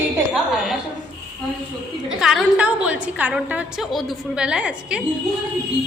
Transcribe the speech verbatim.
কারণটাও বলছি, কারণটা হচ্ছে ও দুপুরবেলায় আজকে